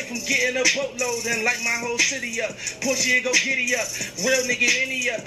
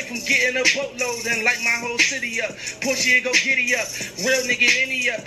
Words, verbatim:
from getting a boatload and light my whole city up. Push it, go giddy up. Real nigga, any up.